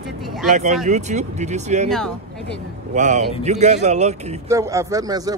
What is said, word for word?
Like on YouTube? Did you see anything? No, I didn't. Wow, I didn't. You guys are lucky. I fed myself.